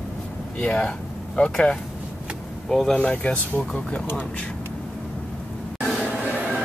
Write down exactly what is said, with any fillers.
Yeah, okay. Well then I guess we'll go get lunch.